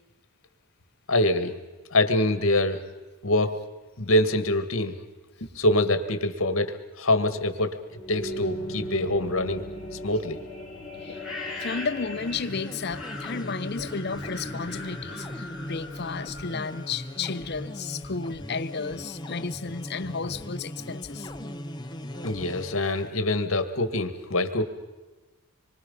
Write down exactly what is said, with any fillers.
I agree. I think their work blends into routine so much that people forget how much effort it takes to keep a home running smoothly. From the moment she wakes up, her mind is full of responsibilities: breakfast, lunch, children's, school, elders, medicines, and household expenses. Yes, and even the cooking while cook